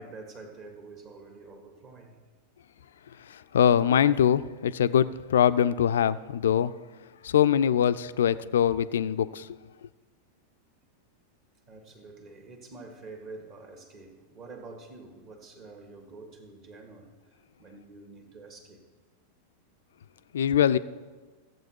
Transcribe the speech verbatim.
bedside table is already overflowing. Uh, mine too. It's a good problem to have, though. So many worlds to explore within books. Absolutely. It's my favorite uh, escape. What about you? What's uh, your go to genre when you need to escape? Usually,